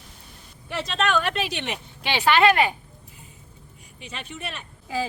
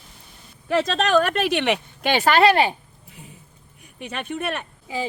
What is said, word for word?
ကဲကြတော့ update တင်မယ်ကဲစားထဲမယ်တေချာဖြူးထည့်လိုက်အဲ